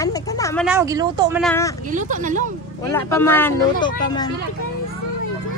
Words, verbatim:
Ano ka na man giluto man na. Giluto na long. Wala pa man, luto pa man.